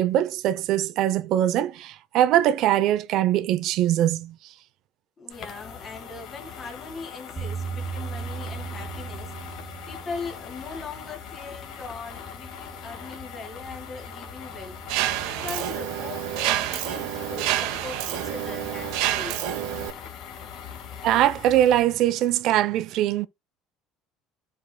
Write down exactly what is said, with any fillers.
success as a person ever the career can be achieved is. Yeah, and uh, when harmony exists between money and happiness, people no longer feel torn between earning well and uh, living well because both begin to support each other naturally. That realizations can be freeing